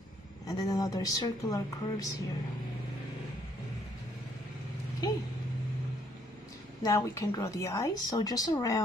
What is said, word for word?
And then another circular curves here. Okay. Now we can draw the eyes. So just around